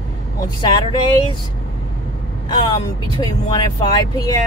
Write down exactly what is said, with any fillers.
on Saturdays um, between one and five p m